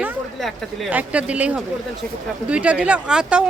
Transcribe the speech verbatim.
একটা দিলেই হবে, দুইটা দিলে তাও